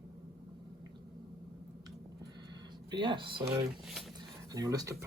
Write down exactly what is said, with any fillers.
But yeah, so your list of